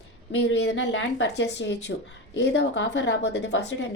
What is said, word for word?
మీరు ఏదైనా land purchase చేయొచ్చు, ఏదో ఒక ఆఫర్ రాబోతుంది ఫస్ట్ టెన్